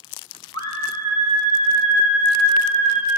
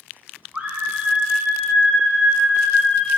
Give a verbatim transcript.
(no speech)